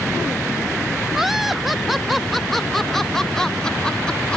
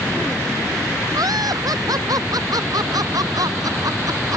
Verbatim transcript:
(no speech)